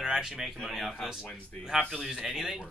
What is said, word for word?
that are actually making money off this have to lose anything.